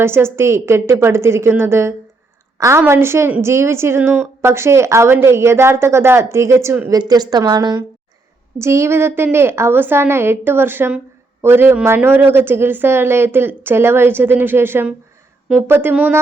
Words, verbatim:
പ്രശസ്തി കെട്ടിപ്പടുത്തിരിക്കുന്നത്. ആ മനുഷ്യൻ ജീവിച്ചിരുന്നു, പക്ഷേ അവന്റെ യഥാർത്ഥ കഥ തികച്ചും വ്യത്യസ്തമാണ്. ജീവിതത്തിന്റെ അവസാന എട്ട് വർഷം ഒരു മനോരോഗ ചികിത്സാലയത്തിൽ ചെലവഴിച്ചതിനു ശേഷം മുപ്പത്തിമൂന്നാം